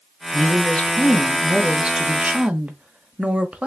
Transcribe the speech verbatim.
Neither is pain, that is, to be shunned, nor pleasure